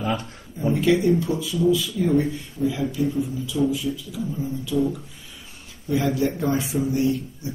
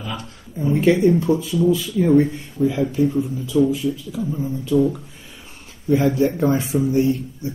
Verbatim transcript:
that. And we get inputs from all, you know, we, we had people from the tall ships to come along and talk. We had that guy from the, the